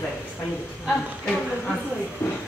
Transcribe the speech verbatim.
Like, explain it. Oh, oh,